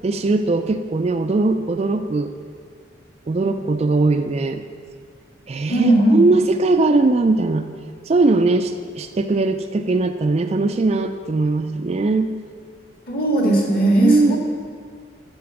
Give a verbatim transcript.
で知ると結構ね驚驚く驚くことが多いので、えー、こんな世界があるんだみたいな、そういうのをね知ってくれるきっかけになったらね楽しいなって思いましたね。そうですね。えー、すご